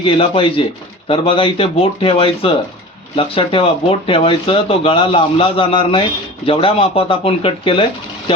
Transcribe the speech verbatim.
गेला पाहिजे. तर बघा इथे बोट ठेवायचं, लक्षात ठेवा बोट ठेवायचं, तो गळा लांबला जाणार नाही. जेवढ्या मापात आपण कट केलंय